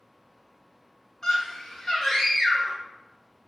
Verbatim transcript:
(no speech)